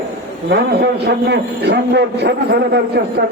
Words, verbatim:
মানুষের সামনে সুন্দর ছবি ধরে দেওয়ার চেষ্টা